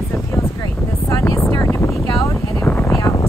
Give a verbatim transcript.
So it feels great. The sun is starting to peek out and it will be out